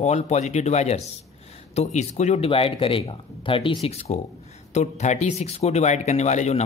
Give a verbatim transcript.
all positive divisors, तो इसको जो डिवाइड करेगा थर्टी सिक्स को, तो थर्टी सिक्स को डिवाइड करने वाले जो